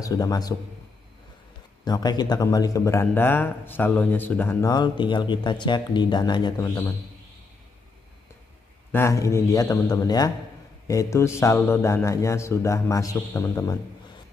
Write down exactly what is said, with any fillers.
sudah masuk. Nah, oke, kita kembali ke beranda, saldonya sudah nol, tinggal kita cek di dananya teman-teman. Nah, ini dia teman-teman ya, yaitu saldo dananya sudah masuk teman-teman.